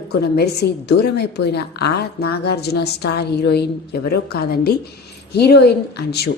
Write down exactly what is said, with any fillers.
కున మెరిసి దూరమైపోయిన ఆ Nagarjuna star heroine ఎవరో కాదండి, హీరోయిన్ అంశు.